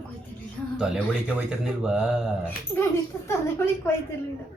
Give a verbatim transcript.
ತೊಲೆ ಬಳಿಕೆ ಹೋಯ್ತಿರ್ನಿಲ್ವಾ ಗಣಿತ ತೊಲೆ ಬಳಿಕೆ ಹೋಯ್ತಿರ್ಲಿಲ್ಲ